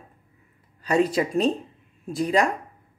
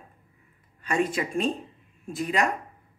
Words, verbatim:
हरी चटनी, जीरा